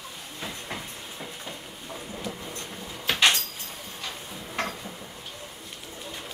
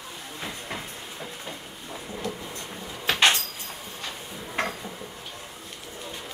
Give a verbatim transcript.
(no speech)